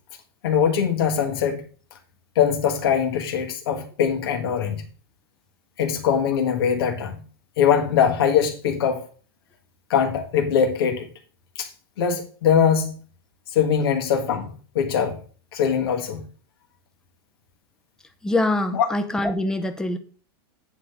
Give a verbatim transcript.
And watching the sunset turns the sky into shades of pink and orange. It's calming in a way that uh, even the highest peak of can't replicate it. Plus, there are swimming and surfing, which are thrilling also. Yeah, I can't deny the thrill.